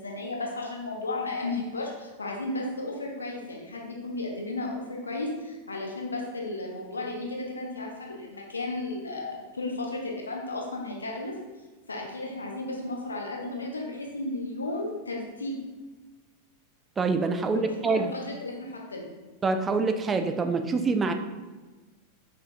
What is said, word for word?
ميزانية بس عشان الموضوع ما ما يكبرش، وعايزين بس offer كويس، يعني حد يكون بيقدّم لنا offer كويس علشان بس الموضوع لإن كده، كده أنتِ عارفة ال المكان طول فترة الevent أصلًا هيكلِّف، فأكيد إحنا عايزين بس نوفّر على قد ما نقدر بحيث إن اليوم ترتيب. طيب أنا هاقول لِك حاجة البادجت اللي إحنا حاطينها. طيب هاقول لِك حاجة، طب ما تشوفي مع